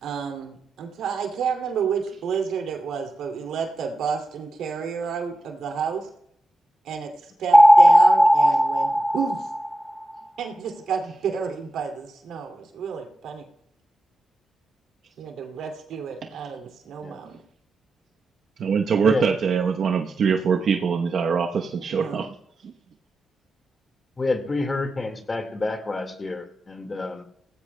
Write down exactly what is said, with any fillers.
Um, I'm trying, I can't remember which blizzard it was, but we let the Boston Terrier out of the house, and it stepped down and went poof, and just got buried by the snow. It was really funny. We had to rescue it out of the snow mound. I went to work that day. I was one of three or four people in the entire office that showed up. We had three hurricanes back to back last year, and um,